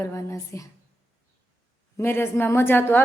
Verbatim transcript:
કરવાના છે. મેરેજમાં મજા તો